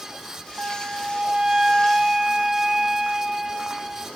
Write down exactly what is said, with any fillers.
(no speech)